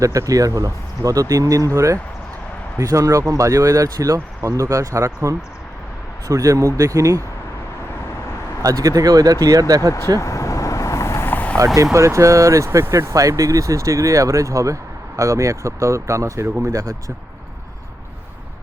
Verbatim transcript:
ওয়েদারটা ক্লিয়ার হলো। গত তিন দিন ধরে ভীষণ রকম বাজে ওয়েদার ছিল, অন্ধকার সারাক্ষণ, সূর্যের মুখ দেখিনি। আজকে থেকে ওয়েদার ক্লিয়ার দেখাচ্ছে, আর temperature expected five degree six degree average হবে আগামী এক সপ্তাহ টানা, সেরকমই দেখাচ্ছে।